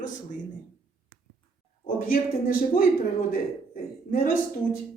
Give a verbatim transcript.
рослини. Об'єкти неживої природи не ростуть